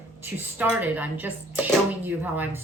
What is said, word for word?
to start it. I'm just showing you how I'm